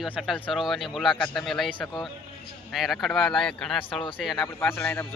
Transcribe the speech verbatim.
દિવસ અટલ સરોવરની મુલાકાત તમે લઈ શકો. અહીં રખડવા લાયક ઘણા સ્થળો છે અને આપણી પાછળ અહીં તમે